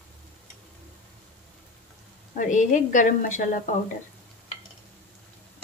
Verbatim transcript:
और ये है गरम मसाला पाउडर।